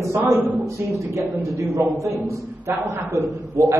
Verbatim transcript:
inside them, which seems to get them to do wrong things, that will happen whatever